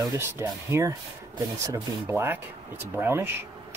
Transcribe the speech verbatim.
Notice down here that instead of being black, it's brownish.